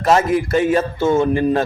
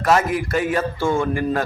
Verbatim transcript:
ಕಾಗಿ ಕೈ ಎತ್ತು ನಿನ್ನ